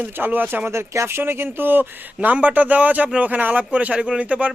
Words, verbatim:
চালু আছে আমাদের ক্যাপশনে কিন্তু নাম্বারটা দেওয়া আছে, আপনারা ওখানে আলাপ করে শাড়িগুলো নিতে পারবেন।